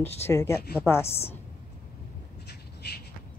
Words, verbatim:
to get the bus.